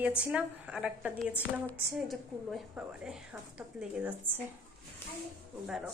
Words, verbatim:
দিয়েছিলাম, আর একটা দিয়েছিলাম হচ্ছে এই যে কুলোয়। বাবারে হাত টাত লেগে যাচ্ছে, দাঁড়াও।